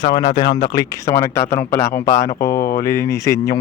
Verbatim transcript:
Sama natin Honda Click. Sa mga nagtatanong pala kung paano ko lilinisin yung